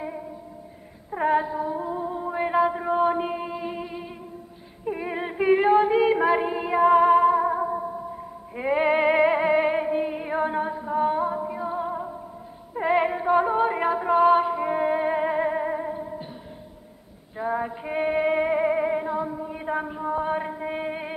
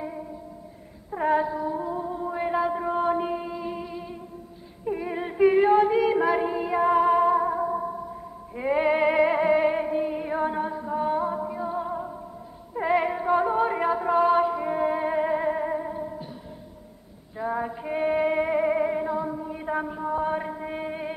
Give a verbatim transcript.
tra due ladroni, il figlio di Maria, ed io non scoppio del dolore atroce, già che non mi dà morte